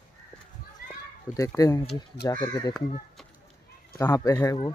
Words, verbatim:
तो देखते हैं, अभी जा करके देखेंगे कहाँ पे है वो।